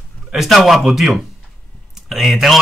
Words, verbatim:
Está guapo, tío. Eh, tengo